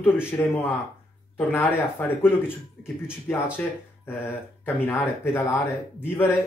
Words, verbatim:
riusciremo a tornare a fare quello che, ci, che più ci piace, eh, camminare, pedalare, vivere